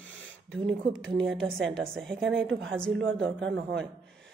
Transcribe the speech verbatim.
ধুনি খুব ধুনীয়া এটা সেন্ট আছে হেকানে এটো ভাজি লোৱাৰ দৰকাৰ নহয়